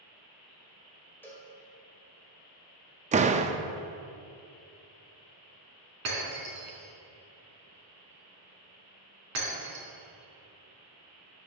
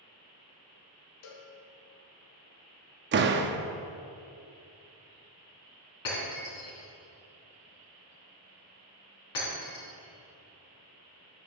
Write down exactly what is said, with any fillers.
(no speech)